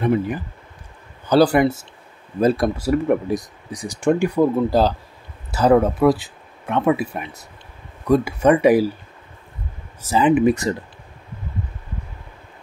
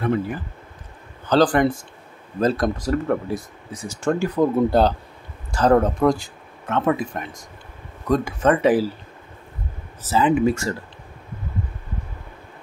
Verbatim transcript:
Ramanya. Hello friends, welcome to Surbhi Properties. This is twenty-four Gunta Thar Road approach property friends. Good fertile sand mixed